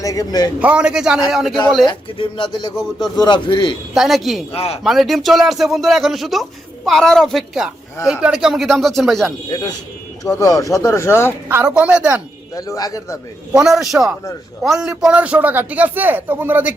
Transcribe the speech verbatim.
হ্যাঁ অনেকে জানে, অনেকে বলে ডিম না দিলে কবুতর জোড়া ফ্রি, তাই নাকি? মানে ডিম চলে আসছে বন্ধুরা, এখন শুধু পাড়ার অপেক্ষা। এই পেয়ারে কেমন কি দাম চাচ্ছেন ভাইজান? এটা কত? সতেরোশো। আরো কমে দেন, আগের দামে পনেরোশো, অনলি পনেরোশো টাকা। ঠিক আছে তো বন্ধুরা।